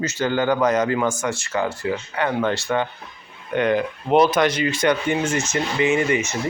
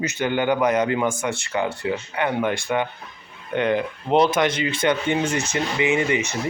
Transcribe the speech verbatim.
müşterilere bayağı bir masraf çıkartıyor. En başta e, voltajı yükselttiğimiz için beyni değiştirdik.